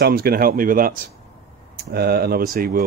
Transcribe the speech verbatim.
Sam's going to help me with that, uh, and obviously we'll